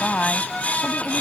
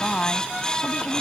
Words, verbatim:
Bye.